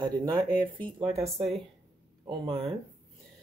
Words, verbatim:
I did not add feet like I say on mine.